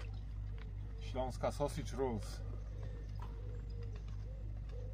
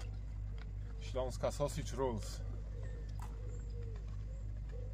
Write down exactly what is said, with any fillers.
Śląska Sausage Rolls.